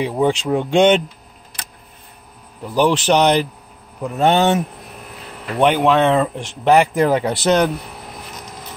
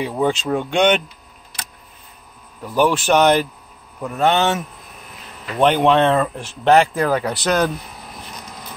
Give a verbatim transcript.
It works real good. The low side, put it on. The white wire is back there, like I said.